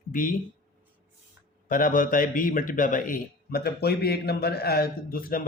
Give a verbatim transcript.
B बराबर होता है बी मल्टीप्लाई बाई ए, मतलब कोई भी एक नंबर दूसरे नंबर